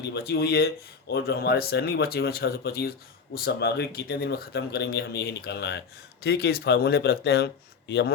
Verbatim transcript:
बची हुई है और जो हमारे सैनिक बचे हुए हैं छः सौ पच्चीस, उस सामग्री कितने दिन में ख़त्म करेंगे, हमें यही निकालना है। ठीक है, इस फार्मूले पर रखते हैं।